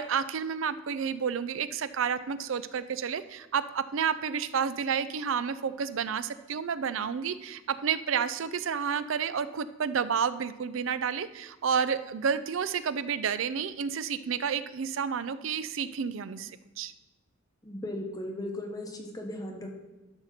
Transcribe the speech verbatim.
आखिर में मैं आपको यही बोलूँगी, एक सकारात्मक सोच करके चलें। आप अपने आप पे विश्वास दिलाएँ कि हाँ, मैं फ़ोकस बना सकती हूँ, मैं बनाऊँगी। अपने प्रयासों की सराहना करें और खुद पर दबाव बिल्कुल भी ना डालें और गलतियों से कभी भी डरें नहीं, इनसे सीखने का एक हिस्सा मानो कि सीखेंगे हम इससे कुछ। बिल्कुल, बिल्कुल, मैं इस चीज़ का ध्यान रख